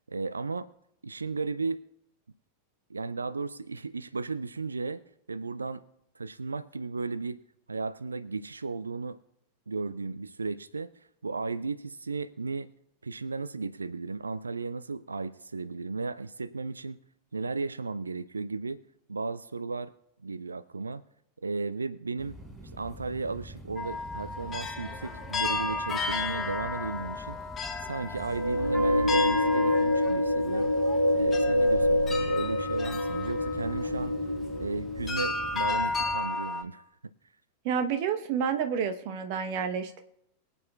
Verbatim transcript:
E, ama işin garibi, yani daha doğrusu iş başa düşünce ve buradan taşınmak gibi böyle bir hayatımda geçiş olduğunu gördüğüm bir süreçte bu aidiyet hissini peşimden nasıl getirebilirim? Antalya'ya nasıl ait hissedebilirim? Veya hissetmem için neler yaşamam gerekiyor gibi bazı sorular geliyor aklıma. Ee, ve benim işte Antalya'ya alışıp orada performansımı yüksek derecede çalıştırmaya devam edebilmem için sanki aidiyetin hemen gelmesi gerekiyormuş gibi hissediyorum. Ee, sen ne diyorsun bu konuda? Öyle bir şey var mı sence? Yoksa kendimi şu an e, yüzüne bağlamak için kandırıyor muyum? Ya biliyorsun ben de buraya sonradan yerleştim.